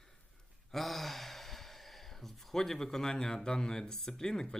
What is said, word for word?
В ході виконання даної дисципліни